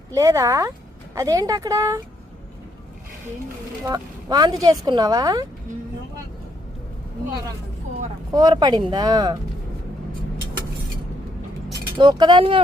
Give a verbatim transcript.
లేదా? అదేంటి అక్కడ వాంతి చేసుకున్నావా? కూర పడిందా? నువ్వు ఒక్కదానివే